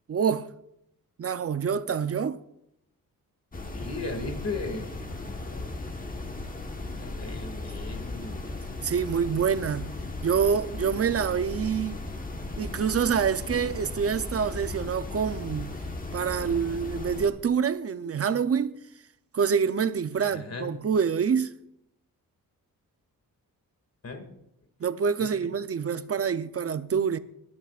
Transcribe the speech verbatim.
Uh, una joyota, yo. Mira, ¿viste? Tremendo. Sí, muy buena. Yo, yo me la vi. Incluso, sabes que estoy hasta obsesionado con para el mes de octubre, en Halloween, conseguirme el disfraz. No Ajá. pude, ¿oís? ¿Eh? No pude conseguirme el disfraz para, para octubre.